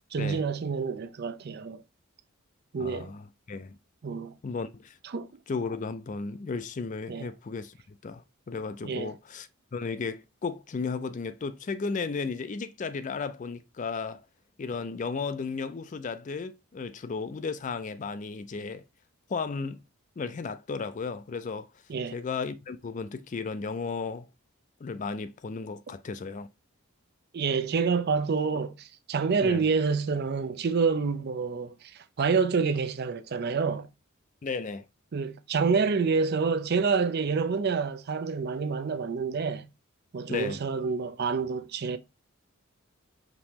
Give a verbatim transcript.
네. 전진하시면은 될 것 같아요. 근데 아, 네. 음, 한번 토, 그쪽으로도 한번 열심히 예, 해보겠습니다. 예, 그래가지고 저는 이게 꼭 중요하거든요. 또 최근에는 이제 이직 자리를 알아보니까 이런 영어 능력 우수자들을 주로 우대 사항에 많이 이제 포함을 해놨더라고요. 그래서 예, 제가 있는 부분 특히 이런 영어를 많이 보는 것 같아서요. 예. 제가 봐도 장래를 네. 위해서는 지금 뭐 바이오 쪽에 계시다고 그랬잖아요. 네네. 그 장래를 위해서 제가 이제 여러 분야 사람들을 많이 만나봤는데 뭐 네. 조선, 뭐 반도체